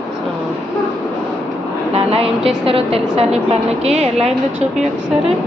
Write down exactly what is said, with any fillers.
So నాన్న ఏం చేస్తారో తెలుసా నీ పన్నుకి? ఎలా అయిందో చూపి ఒకసారి.